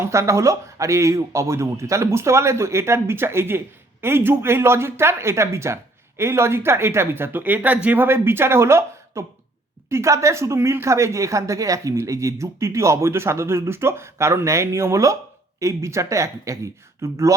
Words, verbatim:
সংস্থানটা হলো আর এই অবৈধ মূর্তি। তাহলে বুঝতে পারলে তো এটার বিচার, এই যে এই যুগ এই লজিকটার এটা বিচার, এই লজিকটার এটা বিচার। তো এটা যেভাবে বিচারে হলো তো টিকাতে শুধু মিল খাবে যে এখান থেকে একই মিল, এই যে যুক্তিটি অবৈধ সাধ্যদোষ দুষ্ট কারণ ন্যায় নিয়ম হলো এই বিচারটা একই একই। তো